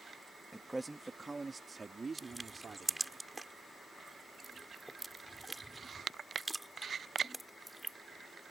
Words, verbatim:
At present, the colonists had reason on their side again.